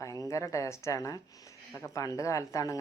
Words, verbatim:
ഭയങ്കര ടേസ്റ്റാണ്. അതൊക്കെ പണ്ട് കാലത്താണ്